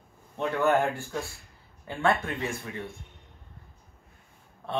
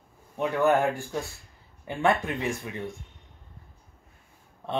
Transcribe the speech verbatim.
whatever I have discussed in my previous videos. Uh,